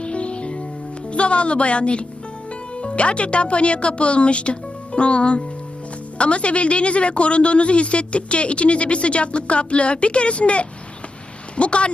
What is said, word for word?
Zavallı Bayan Nelly. Gerçekten paniğe kapılmıştı. Hmm. Ama sevildiğinizi ve korunduğunuzu hissettikçe içinizi bir sıcaklık kaplıyor. Bir keresinde bu karne